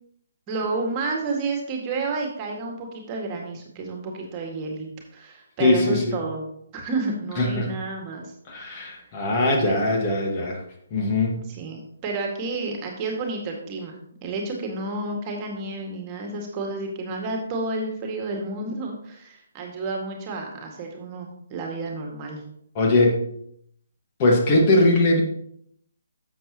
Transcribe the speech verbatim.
Lo más así es que llueva y caiga un poquito de granizo, que es un poquito de hielito, Sí, pero eso sí, es sí. todo. No hay nada más. Ah, ya, ya, ya. Ujú. Sí, pero aquí, aquí es bonito el clima. El hecho que no caiga nieve ni nada de esas cosas y que no haga todo el frío del mundo ayuda mucho a, a hacer uno la vida normal. Oye, pues qué terrible